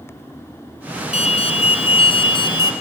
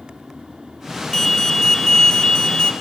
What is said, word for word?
(no speech)